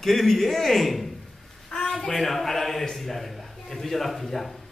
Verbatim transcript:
¡Qué bien! Ah, bueno, ahora viene sí, la verdad, que tú ya lo has pillado.